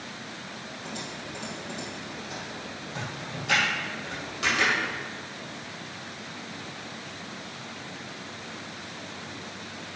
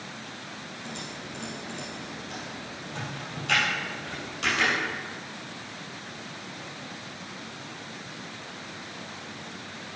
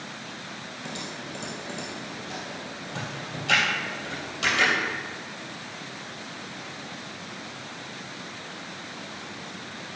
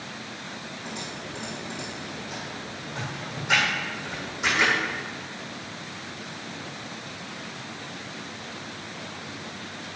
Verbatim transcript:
(no speech)